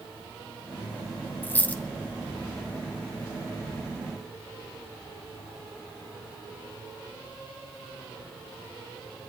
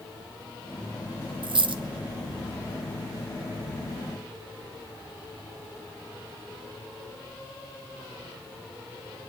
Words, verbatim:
(no speech)